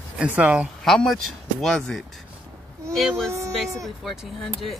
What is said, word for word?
And so, how much was it? It was basically fourteen hundred.